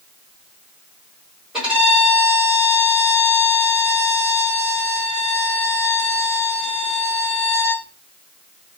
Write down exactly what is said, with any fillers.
(no speech)